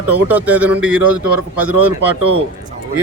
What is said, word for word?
ఒకటో తేదీ నుండి ఈ రోజు వరకు పది రోజుల పాటు